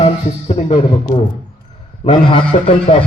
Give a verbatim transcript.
ನಾನು ಶಿಸ್ತಿನಿಂದ ಇರಬೇಕು, ನಾನು ಹಾಕ್ತಕ್ಕಂಥ